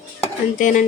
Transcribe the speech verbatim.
అంతేనండి.